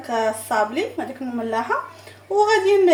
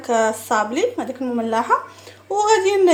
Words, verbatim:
صابلي هذاك المملحه وغادي